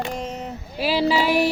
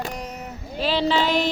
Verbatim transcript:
એ નહીં